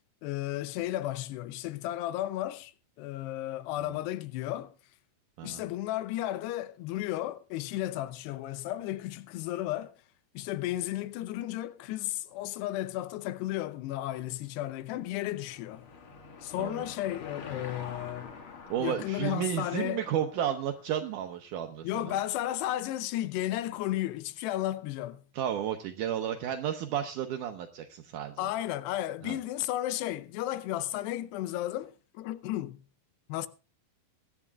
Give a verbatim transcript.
Ee, şeyle başlıyor. İşte bir tane adam var. Ee, arabada gidiyor. İşte Aha. bunlar bir yerde duruyor. Eşiyle tartışıyor bu esnada. Bir de küçük kızları var. İşte benzinlikte durunca kız o sırada etrafta takılıyor, bununla ailesi içerideyken bir yere düşüyor. Sonra Aha. şey e, e, O yakında bir filmi izleyeyim mi, hastane. komple anlatacaksın mı ama şu an Yok, mesela? ben sana sadece şey genel konuyu, hiçbir şey anlatmayacağım. Tamam, okey, genel olarak yani nasıl başladığını anlatacaksın sadece. Aynen, aynen. Ha. Bildiğin sonra şey diyorlar ki bir hastaneye gitmemiz lazım.